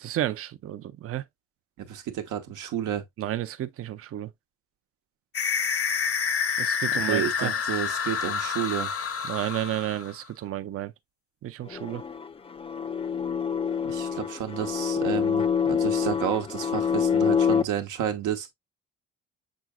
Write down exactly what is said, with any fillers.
Das ist ja ein Sch oder, hä? Ja, aber es geht ja gerade um Schule. Nein, es geht nicht um Schule. Es geht um okay, ich dachte, es geht um Schule. Nein, nein, nein, nein, es geht um allgemein. Nicht um Schule. Ich glaube schon, dass, ähm, also ich sage auch, dass Fachwissen halt schon sehr entscheidend ist.